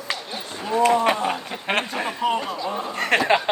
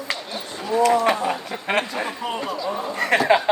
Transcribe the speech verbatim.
와, 미쳤다 파워가.